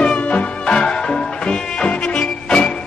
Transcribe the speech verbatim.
(no speech)